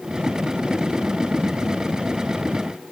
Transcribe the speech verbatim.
(no speech)